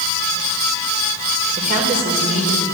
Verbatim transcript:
The Countess was immediately